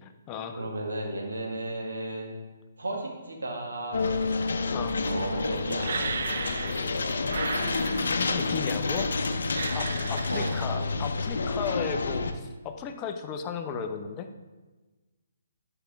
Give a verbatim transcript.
아, 그러면은 얘는 서식지가 아, 어디야? 어디냐고? 아, 아프리카. 아프리카에도, 아프리카에 주로 사는 걸로 알고 있는데?